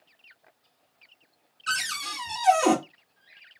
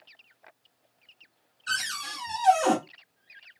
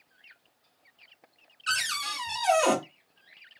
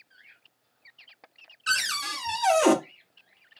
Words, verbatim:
(no speech)